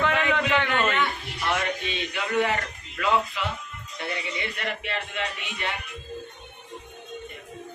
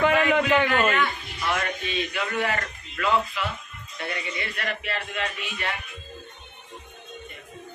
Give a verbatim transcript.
और W R blogs के ढेर सारा प्यार दुलार दी जा।